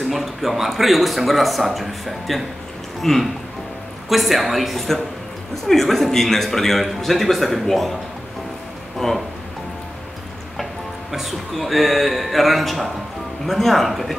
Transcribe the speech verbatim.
è molto più amaro, però io questo ancora l'assaggio in effetti. Eh. Mm. Questo è amarissimo. Questa, questa, è, questa è Guinness praticamente. Senti questa che è buona. Oh. Ma è succo, è, è aranciata. Ma neanche.